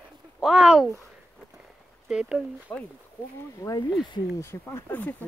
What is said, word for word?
Waouh! Vous avez pas vu? Oh, il est trop beau. Ouais, lui, c'est, je sais pas.